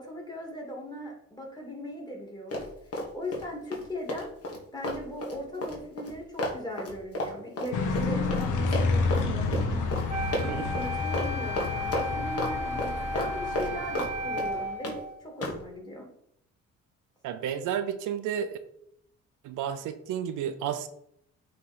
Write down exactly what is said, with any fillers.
altılı gözle de ona bakabilmeyi de biliyoruz. O yüzden Türkiye'den bence bu Orta Doğu filmleri çok güzel görünüyor. Yani benzer biçimde bahsettiğin gibi as